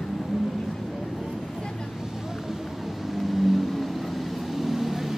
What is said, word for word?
(no speech)